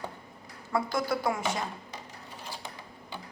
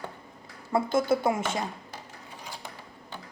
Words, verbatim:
Magtututong siya.